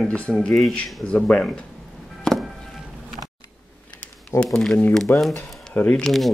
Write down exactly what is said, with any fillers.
Disengage the band. Open the new band, region,